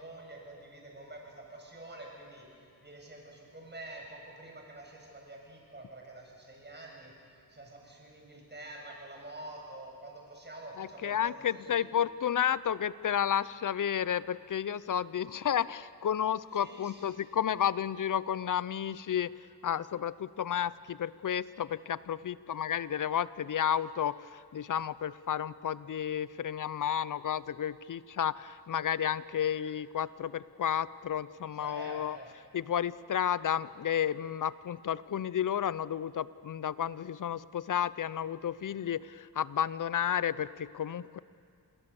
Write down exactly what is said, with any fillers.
moglie condivide con me questa passione, quindi viene sempre su con me. Poco prima che nascesse la mia piccola, quella che adesso ha sei anni, siamo stati su in Inghilterra con la moto, quando possiamo. È che anche sei fortunato che te la lascia avere, perché io so di, cioè, conosco appunto, siccome vado in giro con amici, ah, soprattutto maschi, per questo, perché approfitto magari delle volte di auto, diciamo, per fare un po' di freni a mano, cose, per chi ha magari anche i quattro per quattro, insomma, o i fuoristrada, e mh, appunto alcuni di loro hanno dovuto, mh, da quando si sono sposati, hanno avuto figli, abbandonare, perché comunque